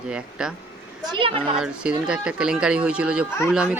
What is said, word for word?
যে একটা আর সেদিনকে একটা কেলেঙ্কারি হয়েছিল যে ফুল আমি